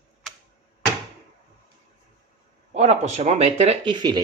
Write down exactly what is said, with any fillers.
Ora possiamo mettere i filetti.